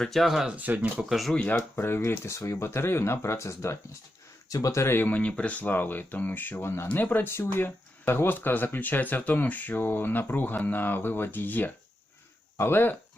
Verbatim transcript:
Тяга. Сьогодні покажу, як перевірити свою батарею на працездатність. Цю батарею мені прислали, тому що вона не працює. Загвоздка заключається в тому, що напруга на виводі є. Але